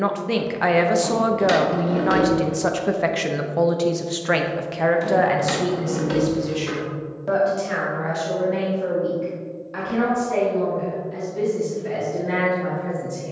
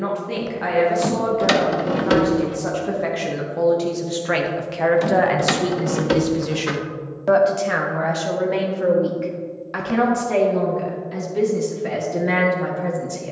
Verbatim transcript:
Not think I ever saw a girl who united in such perfection the qualities of strength of character and sweetness of disposition. But to town, where I shall remain for a week. I cannot stay longer, as business affairs demand my presence here.